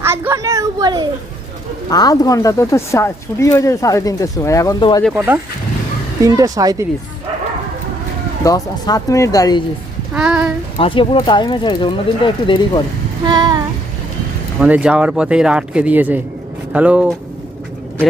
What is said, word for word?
আধ ঘন্টার উপরে। আধ ঘন্টা তো তো ছুটি হয়েছে সাড়ে তিনটের সময়, এখন তো বাজে কটা? তিনটে সাঁইত্রিশ, দশ সাত মিনিট দাঁড়িয়েছিস। হ্যাঁ আজকে পুরো টাইমে ছেড়েছে, অন্যদিন তো একটু দেরি করে। হ্যাঁ আমাদের যাওয়ার পথে এরা আটকে দিয়েছে। হ্যালো